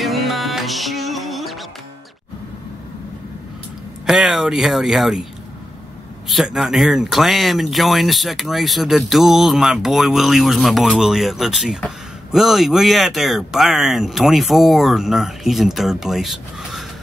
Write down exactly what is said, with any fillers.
in my shoes. Howdy, howdy, howdy. Sitting out here in Clam, enjoying the second race of the duels. My boy Willie, where's my boy Willie at? Let's see. Willie, where you at there? Byron, twenty-four. No, he's in third place.